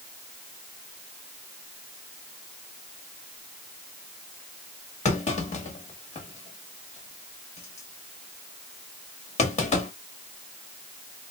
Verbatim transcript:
(no speech)